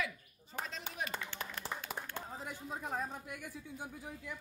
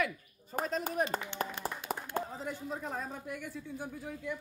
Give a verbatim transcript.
সবাই তালি দেবেন। আমাদের এই সুন্দর খেলায় আমরা পেয়ে গেছি তিনজন বিজয়ীকে।